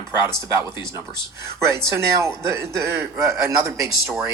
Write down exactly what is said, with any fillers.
proudest about with these numbers. Right. So now the, the uh, another big story.